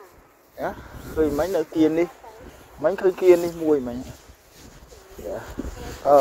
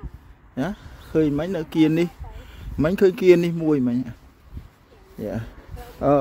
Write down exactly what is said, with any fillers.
đó khơi mấy nữa kia đi mấy khơi kia đi mùi mà dạ. Ờ.